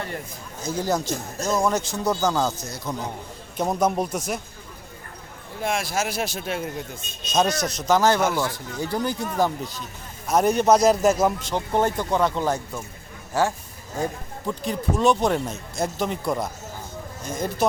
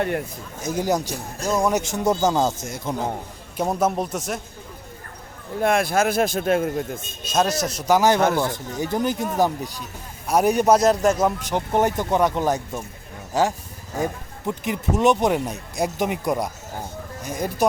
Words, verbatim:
এগুলি আনছেন, অনেক সুন্দর দানা আছে এখনো। কেমন দাম বলতেছে? এটা সাড়ে সাতশো টাকা করে কইতেছে। সাড়ে সাতশো দানাই ভালো আসলে, এই জন্যই কিন্তু দাম বেশি। আর এই যে বাজার দেখলাম সব কলাই তো করা কলা একদম, হ্যাঁ পুটকির ফুলও পরে নাই, একদমই করা। এটা তো